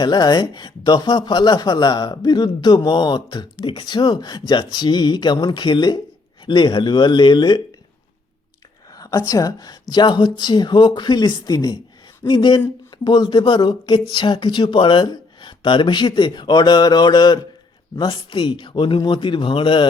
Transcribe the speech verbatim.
খেলায় দফা ফালা ফালা বিরুদ্ধ মত, দেখছ যাচ্ছি কেমন খেলে, লে হালুয়া লে লে। আচ্ছা, যা হচ্ছে হোক ফিলিস্তিনে, নিদেন বলতে পারো কেচ্ছা কিছু পাড়ার, তার বেশিতে অর্ডার অর্ডার, নাস্তি অনুমতির ভাঁড়া।